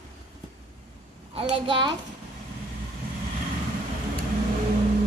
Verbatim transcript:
Halo guys.